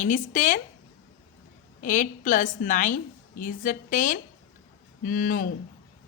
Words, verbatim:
nine is ten. eight plus nine is a ten. No.